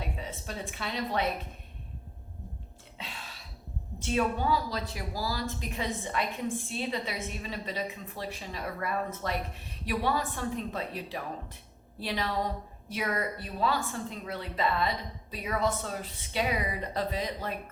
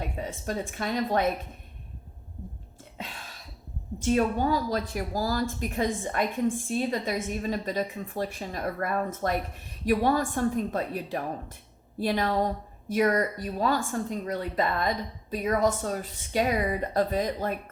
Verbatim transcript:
like this, but it's kind of like, do you want what you want? Because I can see that there's even a bit of confliction around, like, you want something but you don't, you know, you're you want something really bad, but you're also scared of it, like